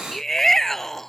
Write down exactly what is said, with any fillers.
Yeah!